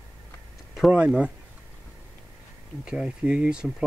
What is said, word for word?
primer. Okay, if you use some